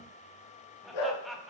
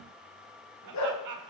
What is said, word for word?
(no speech)